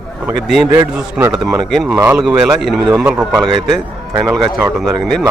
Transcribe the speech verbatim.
మనకి దీని రేట్ చూసుకున్నట్లయితే మనకి నాలుగు వేల ఎనిమిది వందల రూపాయలకి అయితే ఫైనల్గా చెప్పడం జరిగింది.